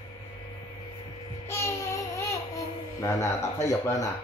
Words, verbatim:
Nè nè, tập thể dục lên nè.